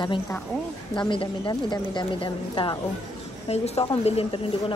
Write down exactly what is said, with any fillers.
Daming tao. Dami, dami, dami, dami, dami, daming tao. May gusto akong bilhin pero hindi ko na